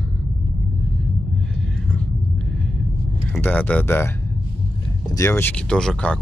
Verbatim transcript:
Да, да, да. Девочки тоже как.